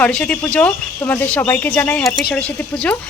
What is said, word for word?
সরস্বতী পুজো তোমাদের সবাইকে জানাই হ্যাপি সরস্বতী পুজো।